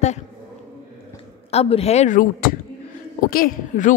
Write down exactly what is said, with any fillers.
अब है root, okay root.